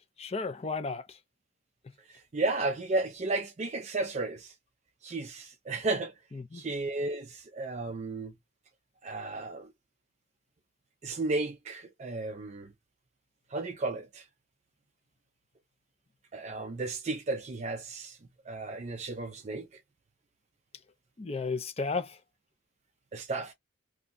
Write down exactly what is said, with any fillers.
Sure, why not? Yeah, he ha- he likes big accessories. He's Mhm. his um, uh, snake. Um, how do you call it? Um, the stick that he has uh, in the shape of a snake, Yeah, his staff. a staff.